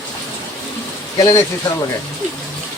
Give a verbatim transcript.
কেলে দেখছি খারাপ লাগে